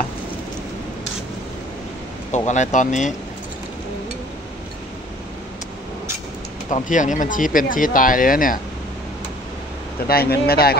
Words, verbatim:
ตกอะไรตอนนี้ตอนเที่ยงนี้มันชี้เป็นชี้ตายเลยแล้วเนี่ยจะได้เงินไม่ได้ก็